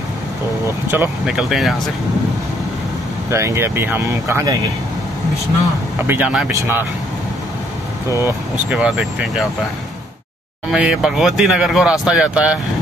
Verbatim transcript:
तो चलो निकलते हैं यहाँ से। जाएंगे अभी हम कहाँ जाएंगे? बिश्नार। अभी जाना है बिश्नार, तो उसके बाद देखते हैं क्या होता है। हमें ये भगवती नगर को रास्ता जाता है।